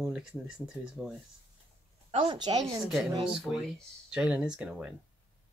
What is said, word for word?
We'll listen, listen to his voice. I want Jalen to win. Jalen is going to win.